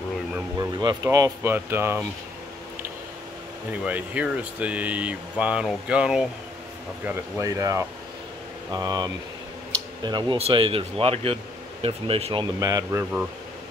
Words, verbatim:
really remember where we left off, but um, anyway, here is the vinyl gunnel. I've got it laid out. Um, and I will say there's a lot of good information on the Mad River